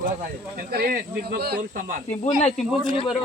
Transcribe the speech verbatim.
चिंबूल नाही चिंबूल तुझी बरोबर